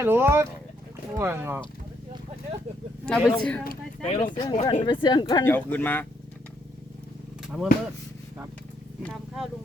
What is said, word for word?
รถว่างอเราไปเชื่องไปลงเชื่องก่อนไปเชื่องก่อนเดี๋ยวคืนมาเอามือมือครับทำข้าวลุง